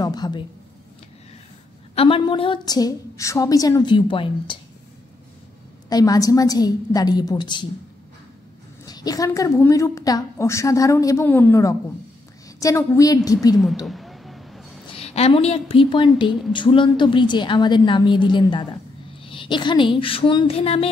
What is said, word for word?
অভাবে। আমার মনে হচ্ছে সবই যেন ভিউ পয়েন্ট, তাই মাঝে মাঝেই দাঁড়িয়ে পড়ছি। এখানকার ভূমিরূপটা অসাধারণ এবং অন্যরকম, যেন উইয়ের ঢিপির মতো। এমনই এক ভিউ পয়েন্টে ঝুলন্ত ব্রিজে আমাদের নামিয়ে দিলেন দাদা। এখানে সন্ধে নামে